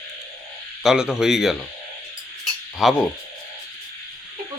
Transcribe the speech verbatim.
তাহলে তো হয়েই গেল। ভাবো